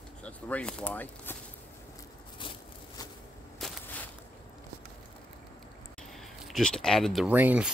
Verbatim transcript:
So that's the rain fly. Just added the rain